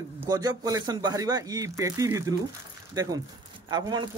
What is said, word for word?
गजब कलेक्शन बाहर ई पेटी भितर देखुन आप